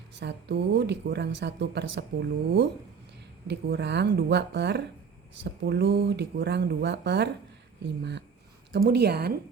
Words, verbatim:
satu dikurang satu per sepuluh dikurang dua per sepuluh dikurang dua per lima. Kemudian